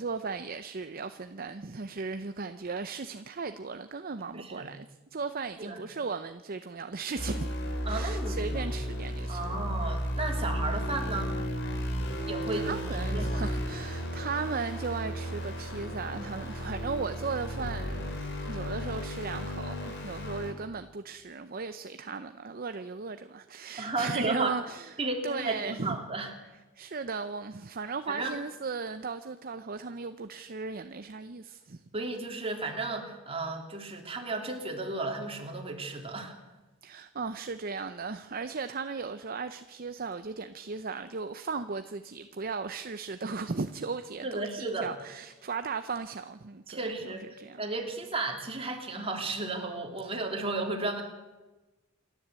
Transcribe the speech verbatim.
做饭也是要分担，但是就感觉事情太多了，根本忙不过来。做饭已经不是我们最重要的事情了，啊，那你随便吃点就行。哦，那小孩的饭呢？也会他们，他们就爱吃个披萨。他们反正我做的饭，有的时候吃两口，有时候就根本不吃，我也随他们了，饿着就饿着吧。然后对。是的，我反正花心思到就到头，他们又不吃，也没啥意思。所以就是反正呃，就是他们要真觉得饿了，他们什么都会吃的。哦，是这样的，而且他们有时候爱吃披萨，我就点披萨，就放过自己，不要事事都纠结，都计较，抓大放小。嗯，确实是这样。感觉披萨其实还挺好吃的，我我们有的时候也会专门